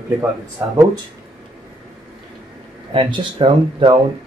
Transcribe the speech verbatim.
Click on this about and just count down